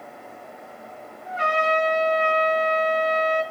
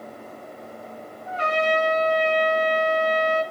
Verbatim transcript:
(no speech)